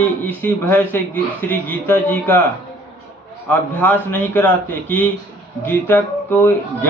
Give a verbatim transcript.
इसी भय से श्री गीता जी का अभ्यास नहीं कराते कि गीता को